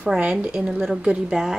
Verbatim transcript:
friend in a little goodie bag.